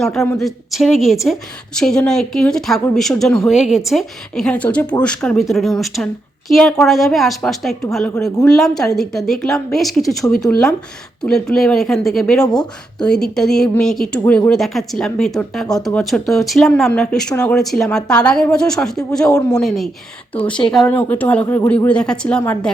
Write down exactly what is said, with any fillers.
জটার মধ্যে ছেড়ে গিয়েছে, সেই জন্য কী হয়েছে, ঠাকুর বিসর্জন হয়ে গেছে, এখানে চলছে পুরস্কার বিতরণী অনুষ্ঠান। কী আর করা যাবে, আশপাশটা একটু ভালো করে ঘুরলাম, চারিদিকটা দেখলাম, বেশ কিছু ছবি তুললাম, তুলে তুলে এবার এখান থেকে বেরোবো। তো এই দিকটা দিয়ে মেয়েকে একটু ঘুরে ঘুরে দেখাচ্ছিলাম ভেতরটা। গত বছর তো ছিলাম না, আমরা কৃষ্ণনগরে ছিলাম, আর তার আগের বছর সরস্বতী পুজো ওর মনে নেই, তো সেই কারণে ওকে একটু ভালো করে ঘুরে ঘুরে দেখাচ্ছিলাম। আর